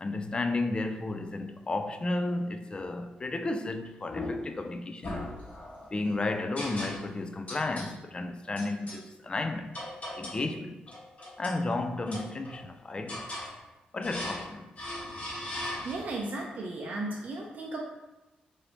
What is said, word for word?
Understanding, therefore, isn't optional, it's a prerequisite for effective communication. Being right alone might produce compliance, but understanding produces alignment, engagement, and long term retention of ideas. What are your thoughts on this? Yeah, exactly. And you know, think of